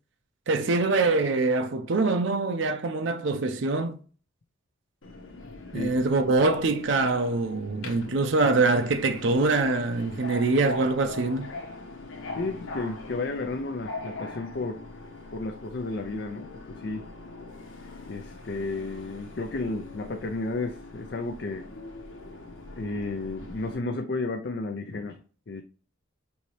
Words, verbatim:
te sirve a futuro, ¿no? Ya como una profesión eh, robótica o incluso de arquitectura, ingenierías o algo así, ¿no? Sí, pues que, que vaya agarrando la, la pasión por, por las cosas de la vida, ¿no? Porque sí, este, creo que el- la paternidad es, es algo que eh, no se, no se puede llevar tan a la ligera. Eh,